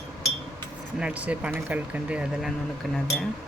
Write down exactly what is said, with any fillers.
nuts பனக்கல்கண்டு அதெல்லாம் நுணுக்குனதை